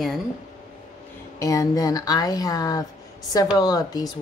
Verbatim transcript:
in. And then I have several of these